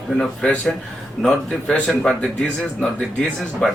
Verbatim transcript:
You know, patient, not the patient, but the disease, not the disease, but